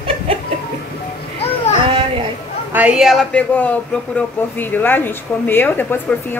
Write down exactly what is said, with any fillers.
Ai, ai. Aí ela pegou, procurou polvilho lá, a gente comeu. Depois, por fim,